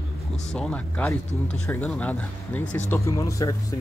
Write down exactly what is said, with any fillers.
Com o sol na cara e tudo, não tô enxergando nada. Nem sei se tô filmando certo.